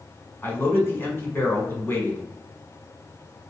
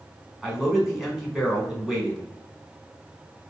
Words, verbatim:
I loaded the empty barrel and waited.